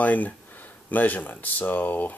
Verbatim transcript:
measurements. So